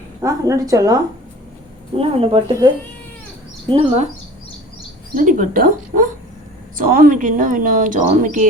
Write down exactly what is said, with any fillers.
ஆ என்னடி சொல்லலாம் என்ன என்ன பட்டுக்கு என்னம்மா என்னடி பட்டோம் ஆ சாமிக்கு என்ன வேணும் சாமிக்கு